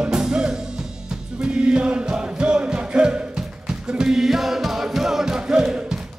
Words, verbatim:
Hey, we are not your